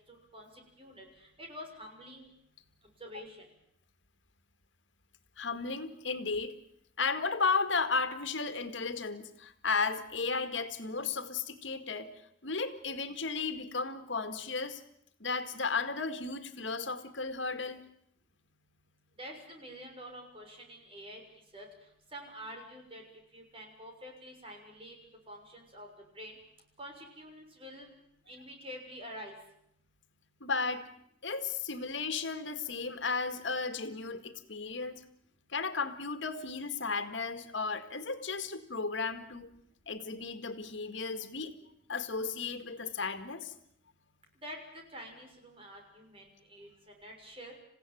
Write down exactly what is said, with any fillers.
to constitute it. It was humbling observation. Humbling indeed. And what about the artificial intelligence? As A I gets more sophisticated, will it eventually become conscious? That's the another huge philosophical hurdle. That's the million dollar question in A I research. Some argue that if you can perfectly simulate the functions of the brain, constituents will inevitably arise. But is simulation the same as a genuine experience? Can a computer feel sadness or is it just a program to exhibit the behaviors we associate with the sadness? That's the Chinese room argument. It's a nutshell.